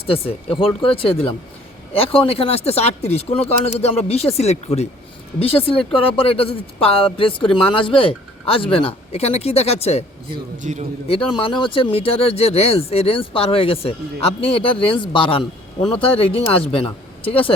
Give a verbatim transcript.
আসতেছে, হোল্ড করে ছেড়ে দিলাম। এখন এখানে আসতেছে আটত্রিশ, কোনো কারণে যদি আমরা বিশে সিলেক্ট করি, বিশে সিলেক্ট করার পরে এটা যদি প্রেস করি মান আসবে? আসবে না। এখানে কি দেখাচ্ছে? জিরো। এটার মানে হচ্ছে মিটারের যে রেঞ্জ, এই রেঞ্জ পার হয়ে গেছে। আপনি এটার রেঞ্জ বাড়ান, অন্যথায় রিডিং আসবে না। ঠিক আছে।